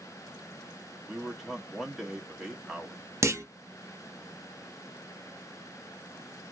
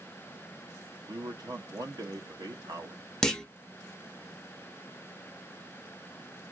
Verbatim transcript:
We were taught one day of eight hours.